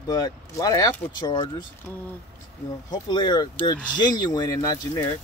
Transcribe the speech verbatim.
but a lot of Apple chargers. Mm. You know, hopefully they're they're genuine and not generic.